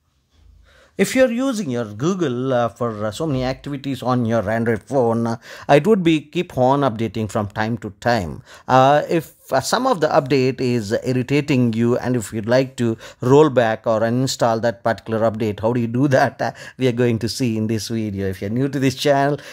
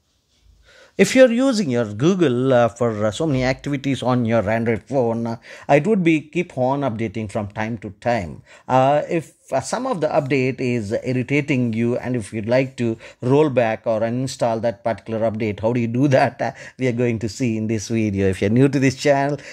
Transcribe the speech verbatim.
If you're using your Google uh, for uh, so many activities on your Android phone, uh, it would be keep on updating from time to time. Uh, if uh, some of the update is irritating you and if you'd like to roll back or uninstall that particular update, how do you do that? Uh, we are going to see in this video. If you're new to this channel,